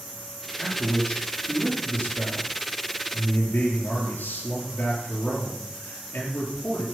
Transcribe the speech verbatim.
After which he lifted the staff, and the invading army slunk back to Rome and reported